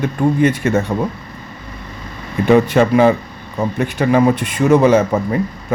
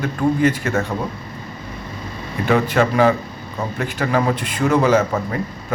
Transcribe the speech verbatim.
Two BHK দেখাবো। এটা হচ্ছে আপনার কমপ্লেক্সটার নাম হচ্ছে সুরবালা অ্যাপার্টমেন্ট।